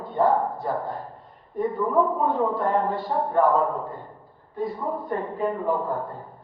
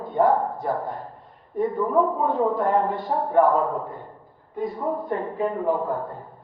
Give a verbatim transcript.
किया जाता है। ये दोनों कोण जो होता है हमेशा बराबर होते हैं, तो इसको सेकेंड लॉ कहते हैं।